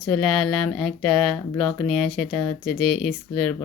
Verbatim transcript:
চলে এলাম একটা ব্লগ নিয়ে, সেটা হচ্ছে যে স্কুলের